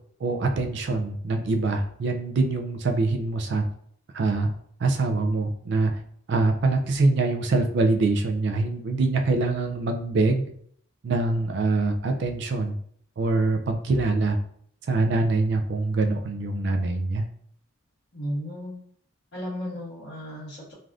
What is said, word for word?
o atensyon ng iba, yan din yung sabihin mo sa, ah, asawa mo na, ah, palakasin niya yung self-validation niya. Hindi niya kailangang mag-beg ng, ah, atensyon or pagkilala sa nanay niya kung ganoon yung nanay niya. Hmm. Alam mo 'no, ah, sa to